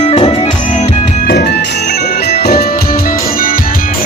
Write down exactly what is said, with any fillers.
(no speech)